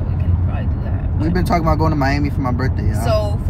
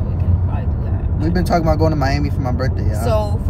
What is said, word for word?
We can probably do that. We've been talking about going to Miami for my birthday, y'all. So